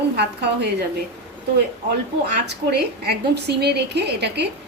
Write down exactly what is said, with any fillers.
ভাত খাওয়া হয়ে যাবে। তো অল্প আঁচ করে একদম সিমে রেখে এটাকে